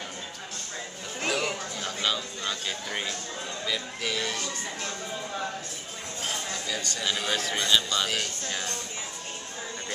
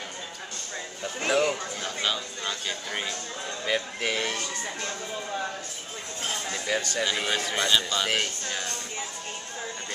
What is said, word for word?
Tatlo. Tatlo. Okay, three. Birthday. Anniversary. Anniversary. Mother's Day. Yeah.